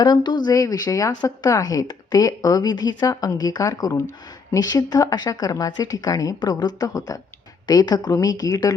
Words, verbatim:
परंतु जे विषयासक्त आहेत ते अविधीचा अंगीकार करून निषिद्ध अशा कर्माचे ठिकाणी प्रवृत्त होतात. तेथ कृमी कीट